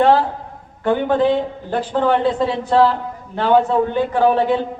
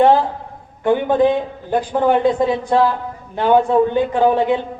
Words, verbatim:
त्या कवीमध्ये लक्ष्मण वाल्डे सर यांच्या नावाचा उल्लेख करावा लागेल।